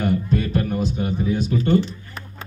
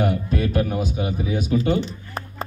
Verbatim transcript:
పేరు పేరు నమస్కారాలు తెలియజేసుకుంటూ